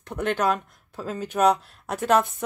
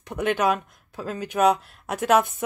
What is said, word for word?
put the lid on, put them in my drawer. I did have